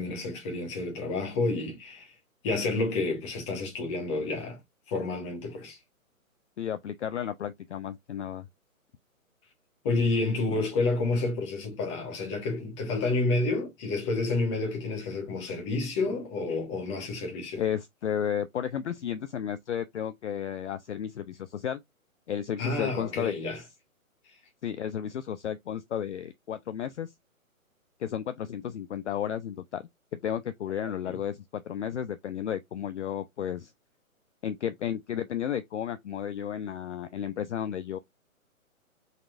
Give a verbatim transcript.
en esa experiencia de trabajo y, y hacer lo que pues estás estudiando ya formalmente, pues. Sí, aplicarlo en la práctica más que nada. Oye, ¿y en tu escuela cómo es el proceso para, o sea, ya que te falta año y medio, y después de ese año y medio, ¿qué tienes que hacer como servicio o, o no haces servicio? Este, por ejemplo, el siguiente semestre tengo que hacer mi servicio social. El servicio social Ah, ok, consta de, ya. sí, el servicio social consta de cuatro meses, que son cuatrocientas cincuenta horas en total, que tengo que cubrir a lo largo de esos cuatro meses, dependiendo de cómo yo, pues, en qué, en qué, dependiendo de cómo me acomode yo en la, en la empresa donde yo